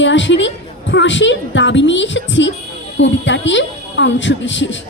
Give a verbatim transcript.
আসেনি, ফাঁসির দাবি নিয়ে এসেছি কবিতাটির অংশবিশেষ।